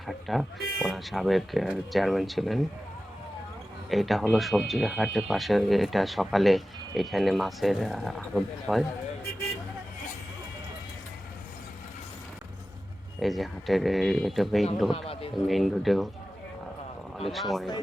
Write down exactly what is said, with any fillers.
হাটটা, ওনার সাবেক চেয়ারম্যান ছিলেন। এটা হলো সবজির হাটের পাশে, এটা সকালে এখানে মাছের আড়ত হয়। এই যে হাটের এটা মেইন রোড, মেইন রোডেও অনেক সময়